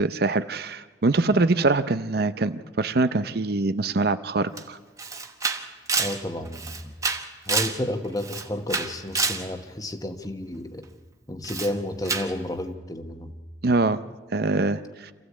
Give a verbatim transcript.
ساحر. وانتوا الفترة دي بصراحة كان كان برشلونة كان في نص ملعب خارق. اه طبعا. هو الفرقة كلها كانت خارقة، بس نص الملعب تحس كان في انسجام وتناغم رهيب كده منهم. اه آه،